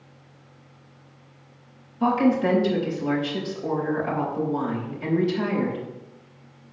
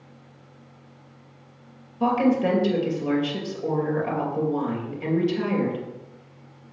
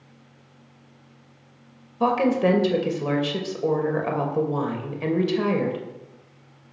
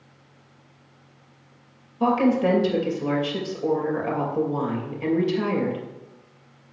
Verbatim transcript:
Hawkins then took his lordship's order about the wine, and retired.